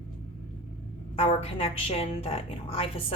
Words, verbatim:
our connection that, you know, I facilitate